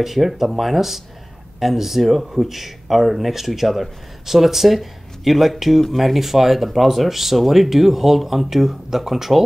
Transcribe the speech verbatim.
here, the minus and zero, which are next to each other. So let's say you'd like to magnify the browser. So what you do, hold onto the control